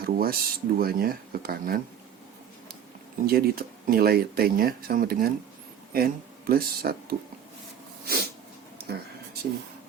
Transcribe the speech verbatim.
ruas duanya ke kanan. Jadi nilai T-nya sama dengan N plus satu. Nah, sini